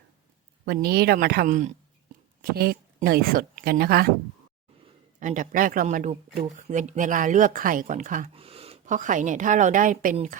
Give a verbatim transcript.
วันนี้เรามาทำเค้กเนยสดกันนะคะอันดับแรกเรามาดูดูเวลาเลือกไข่ก่อนค่ะเพราะไข่เนี่ยถ้าเราได้เป็นไข่